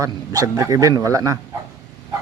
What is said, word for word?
Bisag break even, wala na.